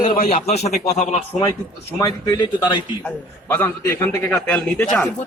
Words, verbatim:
ভাই আপনার সাথে কথা বলার সময় সময় দিতে হইলে একটু দাঁড়াইতে বাজান, যদি এখান থেকে তেল নিতে চান